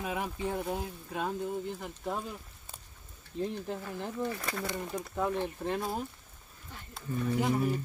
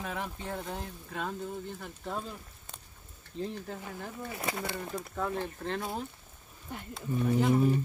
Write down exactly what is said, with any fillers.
Una gran piedra también grande, oh, bien saltada. Yo intenté frenar, pero se me reventó el cable del freno. Oh. Mm. Ya no me